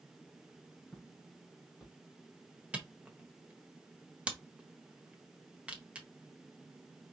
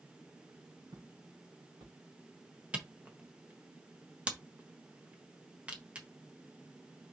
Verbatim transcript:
(no speech)